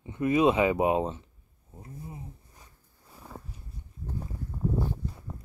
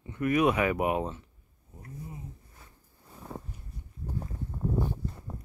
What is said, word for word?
Who you highballing? I don't know.